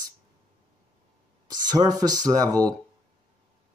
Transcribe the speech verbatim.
surface level